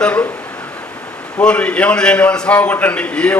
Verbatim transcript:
పోరు ఏమైనా చేయండి, ఏమైనా సాగు కొట్టండి. ఏ